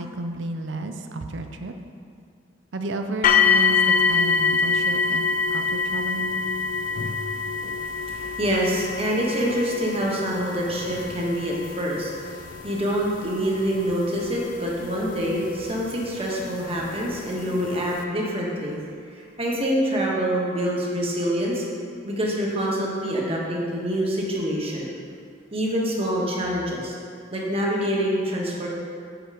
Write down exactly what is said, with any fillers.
complain less after a trip? Have you ever experienced that kind of mental shift after traveling? Yes, and it's interesting how subtle that shift can be at first. You don't immediately notice it, but one day something stressful happens and you react differently. I think travel builds resilience because you're constantly adapting to new situations. Even small challenges like navigating transport